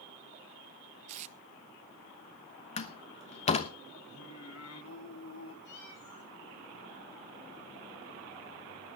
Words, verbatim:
(no speech)